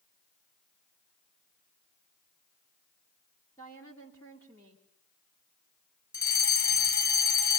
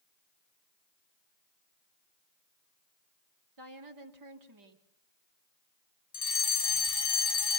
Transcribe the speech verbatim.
Diana then turned to me.